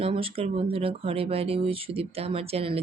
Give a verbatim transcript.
নমস্কার বন্ধুরা, ঘরে বাইরে উইথ সুদীপ্তা আমার চ্যানেলে